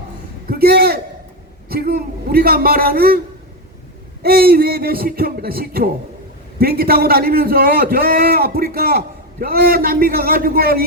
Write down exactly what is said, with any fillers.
그게 지금 우리가 말하는 A웹의 시초입니다. 시초. 비행기 타고 다니면서 저 아프리카 저 남미 가가지고